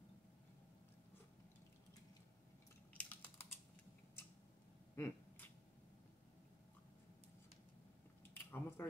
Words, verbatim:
Mm. Almost thirty.